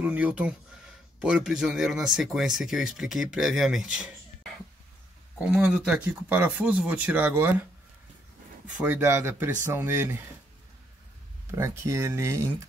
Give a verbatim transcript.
O Newton pôr o prisioneiro na sequência que eu expliquei previamente. O comando está aqui com o parafuso, vou tirar agora. Foi dada pressão nele para que ele